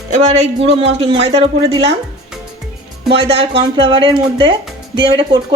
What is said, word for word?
এবার এই গুঁড়ো ময়দার ওপরে দিলাম, ময়দা আর কর্নফ্লাওয়ারের মধ্যে দিয়ে এটা কোট